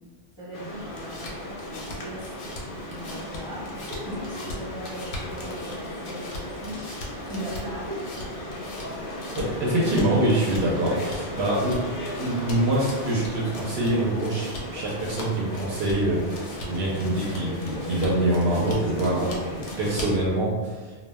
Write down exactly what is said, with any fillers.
Effectivement, oui, je suis d'accord. Bah, moi, ce que je peux te conseiller, pour chaque personne qui me conseille, euh, bien qui me dit qu'il donne des remords, je vois personnellement